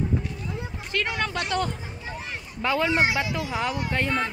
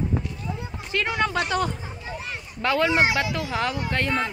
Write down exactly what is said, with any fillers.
Sino nang bato? Bawal magbato ha, huwag kayo mag